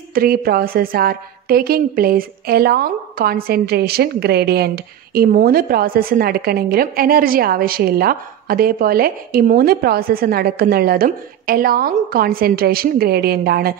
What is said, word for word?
three processes are taking place along concentration gradient. ഈ മൂന്ന് process നടക്കണമെങ്കിലും energy ആവശ്യമില്ല. അതേപോലെ ഈ മൂന്ന് പ്രോസസ്സ് നടക്കുന്നുള്ളതും along concentration gradient ആണ്.